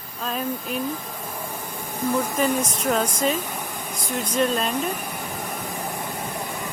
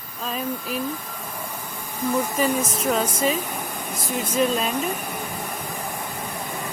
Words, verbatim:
I am in Murtenstrasse, Switzerland.